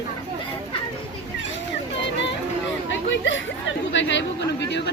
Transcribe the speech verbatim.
কই যা কোনো ভিডিও